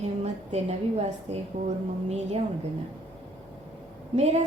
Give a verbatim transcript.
ਹਿੰਮਤ ਤੇ ਨਵੀ ਵਾਸਤੇ ਹੋਰ ਮੰਮੀ ਲਿਆਉਣ ਬਿਨਾਂ। ਮੇਰਾ